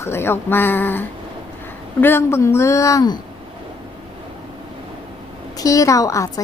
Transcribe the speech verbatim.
เผยออกมาเรื่องบางเรื่องที่เราอาจจะ